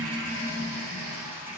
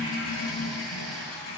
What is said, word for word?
(no speech)